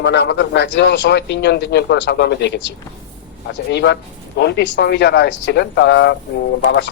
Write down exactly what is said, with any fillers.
মানে আমাদের ম্যাক্সিমাম সময় তিনজন তিনজন করে সাধু আমি দেখেছি। আচ্ছা, এইবার ঘন্টি স্বামী যারা এসেছিলেন তারা বাবার